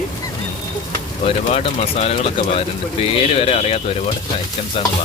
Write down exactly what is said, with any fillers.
ഒരുപാട് മസാലകളൊക്കെ വരുന്നുണ്ട്, പേര് വരെ അറിയാത്ത ഒരുപാട് ഐറ്റംസാണ്.